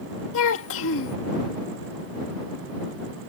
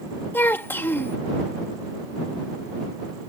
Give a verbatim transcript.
Your turn.